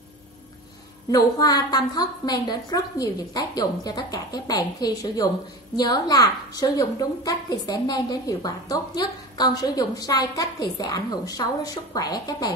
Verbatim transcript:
Nụ hoa tam thất mang đến rất nhiều những tác dụng cho tất cả các bạn khi sử dụng. Nhớ là sử dụng đúng cách thì sẽ mang đến hiệu quả tốt nhất, còn sử dụng sai cách thì sẽ ảnh hưởng xấu đến sức khỏe các bạn.